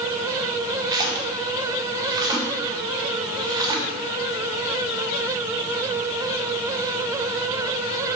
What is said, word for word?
(no speech)